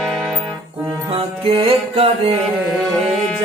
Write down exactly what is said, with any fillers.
कुहा के करे